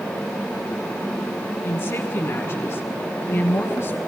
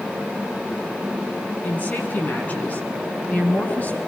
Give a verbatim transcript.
In safety matches, the amorphous